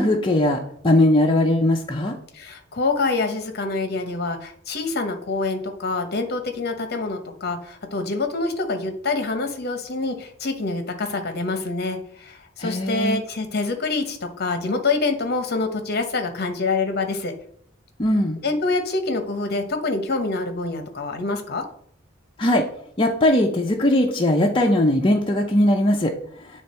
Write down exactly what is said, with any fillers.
風景や場面に現れますか？郊外や静かなエリアでは小さな公園とか伝統的な建物とか、あと地元の人がゆったり話す様子に地域の豊かさが出ますね。へそしてえ、手手作り市とか地元イベントもその土地らしさが感じられる場です。うん。伝統や地域の工夫で特に興味のある分野とかはありますか？はい。やっぱり手作り市や屋台のようなイベントが気になります。